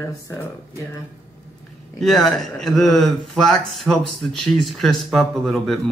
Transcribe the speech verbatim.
So yeah. Yeah, the flax helps the cheese crisp up a little bit more.